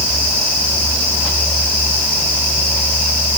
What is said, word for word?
(no speech)